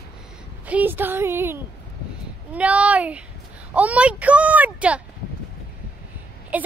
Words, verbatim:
Please don't. No. Oh my God.